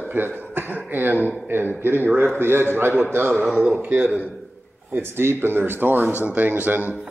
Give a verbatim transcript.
pit and and getting right up to the edge, and I'd look down and I'm a little kid and it's deep and there's thorns and things, and